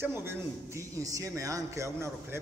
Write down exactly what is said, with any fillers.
Siamo venuti insieme anche a una Euroclub